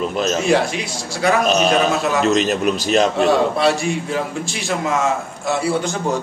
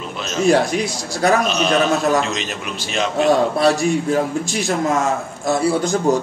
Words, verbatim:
lomba ya. Iya sih, sekarang uh, bicara masalah jurinya belum siap. Uh, gitu. Pak Haji bilang benci sama uh, I O tersebut.